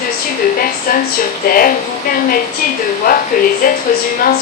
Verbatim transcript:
Dessus de personnes sur Terre vous permettent-ils de voir que les êtres humains